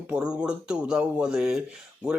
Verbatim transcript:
பொருள் கொடுத்து உதவுவது குரு